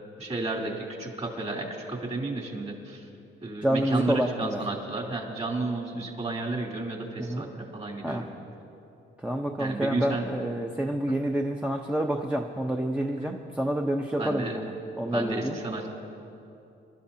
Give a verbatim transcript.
şeylerdeki küçük kafeler, ya küçük kafe demeyeyim de şimdi, ııı, Canlı müzik mekânlara olan çıkan yerler. sanatçılar, heh, canlı muz müzik olan yerlere gidiyorum ya da Hı hı. festivallere falan gidiyorum. Ha. Tamam bakalım Yani bir gün Kerem, ben sen eee, senin bu yeni dediğin sanatçılara bakacağım. Onları inceleyeceğim. Sana da dönüş Ben yaparım de yani onlarla ben de eski ilgili. sanatçı